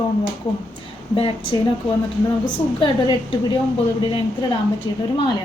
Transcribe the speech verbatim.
Stone വർക്കും back ചെയിനൊക്കെ വന്നിട്ടുണ്ട്. നമുക്ക് സുഖമായിട്ട് ഒരു എട്ട് പിടി ഒമ്പത് പിടി ലെങ്ത്തിൽ ഇടാൻ പറ്റിയിട്ട് ഒരു മാലയാണ്.